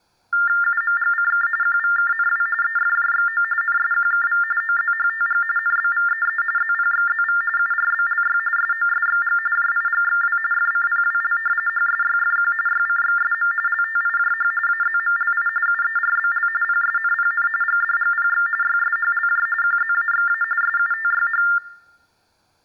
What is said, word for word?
(no speech)